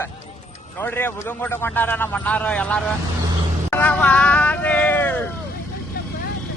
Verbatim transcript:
ನೋಡ್ರಿ ಬುದುಂಗುಟ ಕೊಂಡಾರ ನಮ್ಮ ಅಣ್ಣಾರು ಎಲ್ಲಾರು